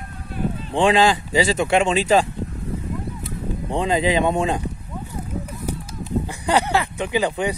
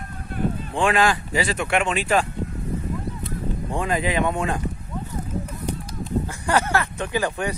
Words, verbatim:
Mona, déjese tocar bonita. Mona, ella llama Mona. Tóquela pues.